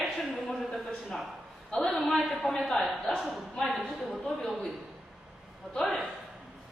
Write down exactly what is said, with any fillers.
речень ви можете починати. Але ви маєте пам'ятати, да, що ви маєте бути готові обидві. Готові?